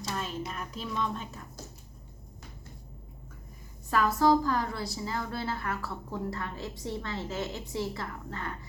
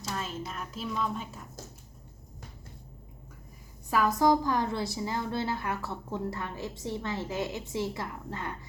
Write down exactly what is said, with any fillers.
ใจนะคะที่มอบให้กับสาวโซ่พารวย ชาแนล ด้วยนะคะขอบคุณทาง เอฟ ซี ใหม่และ เอฟ ซี เก่านะคะ